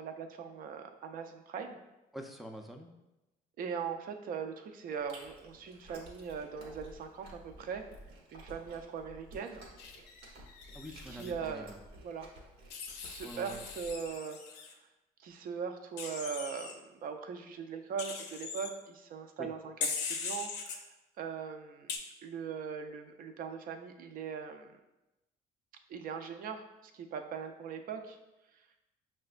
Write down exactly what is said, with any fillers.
la plateforme, heu, Amazon Prime. Ouais, c'est sur Amazon. Et en fait, heu, le truc c'est, heu, on on suit une famille, heu, dans les années cinquante à peu près, une famille afro-américaine Ah oui, tu m'en qui, avais parlé, heu ouais. voilà, qui se Ouais, ouais, ouais. heurte, heu, qui se heurte aux, heu, bah, aux préjugés de l'école de l'époque. Il s'installe Oui. dans un quartier blanc. Hem, le, heu, le le père de famille, il est, hem, il est ingénieur, ce qui est pas banal pour l'époque.